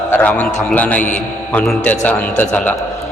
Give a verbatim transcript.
रावण थांबला नाही म्हणून त्याचा अंत झाला.